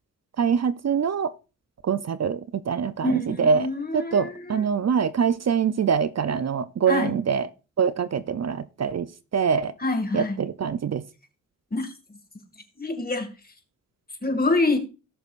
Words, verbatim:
開発のコンサルみたいなう感じで、ちょっとあん。の前、会社員時代からのごはい。縁で声かけてもらったりしてはいやはい。ってる感じです。な、いや、すごい